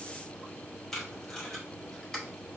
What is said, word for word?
(no speech)